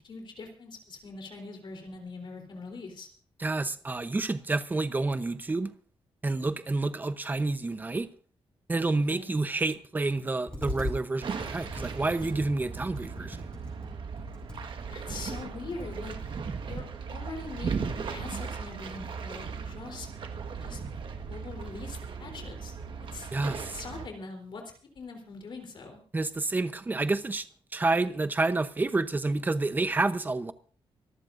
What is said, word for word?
huge difference between the Chinese version and the American release. Yes, uh, you should definitely go on YouTube and look and look up Chinese Unite, and it'll make you hate playing the, the regular version of Unite. Because, like, why are you giving me a downgrade version? It's so weird. Like, it already made assets in the game for just, just global release patches. It's, yes. It's stopping them. What's keeping them from doing so? And it's the same company. I guess it's China, the China favoritism, because they, they have this a lot.